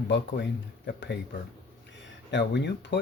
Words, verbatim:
buckling the paper. Now when you put